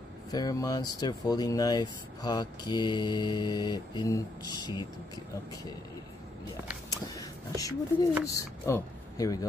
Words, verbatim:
Fair Monster folding knife pocket in sheet. Okay, yeah. Not sure what it is. Oh, here we go.